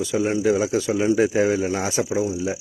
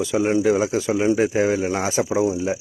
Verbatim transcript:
சொல்லண்டு விளக்கம் சொல்லண்டு தேவையில்லை, நான் ஆசைப்படவும் இல்லை.